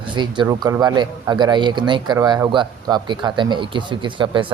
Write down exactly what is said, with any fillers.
ज़रूर करवा ले। अगर ये नहीं करवाया होगा तो आपके खाते में इक्कीस इक्कीस का पैसा